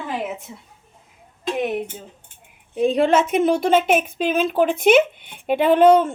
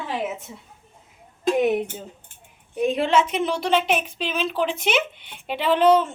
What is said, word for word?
হয়ে গেছে। এই যে এই হলো আজকে নতুন একটা এক্সপেরিমেন্ট করেছি। এটা হলো